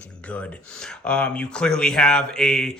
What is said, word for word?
good. Um, you clearly have a